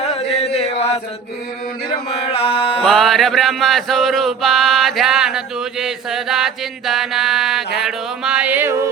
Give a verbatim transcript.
देवा सद्गुरु निर्मळा पर ब्रह्म स्वरूपा ध्यान तुझे सदा चिंतन खेळो माये